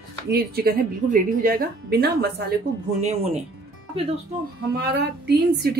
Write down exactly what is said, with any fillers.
ये चिकन है बिल्कुल रेडी हो जाएगा बिना मसाले को भुने भुने। फिर दोस्तों हमारा तीन सीटी